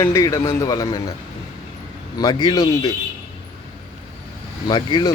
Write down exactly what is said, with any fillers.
ரெண்டு இடமிருந்து வளம் என்ன? மகிழுந்து. மகிழு